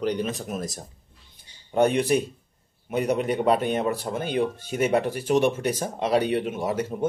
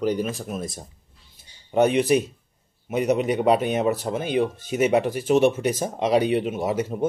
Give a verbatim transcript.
पुर्याइदिन सक्नुहुनेछ। र यो चाहिँ मैले तपाईले दिएको बाटो यहाँबाट छ भने यो सिधै बाटो चाहिँ चौध फुटे छ। अगाडि यो जुन घर देख्नुभयो